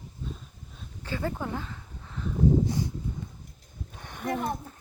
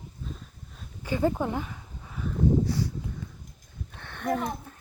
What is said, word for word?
Köpek var lan.